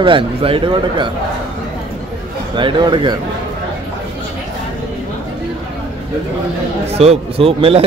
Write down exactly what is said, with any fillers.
side കൊടുക്ക side കൊടുക്ക soup soup മില